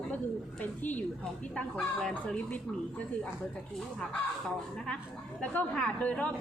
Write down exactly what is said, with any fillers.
ก็คือเป็นที่อยู่ของที่ตั้งของโรงแรมเซอริฟวิทมีก็คืออำเภอกระทู้หาดตองนะคะแล้วก็หาดโดยรอบ